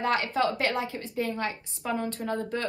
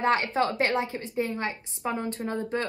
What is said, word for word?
that it felt a bit like it was being like spun onto another book,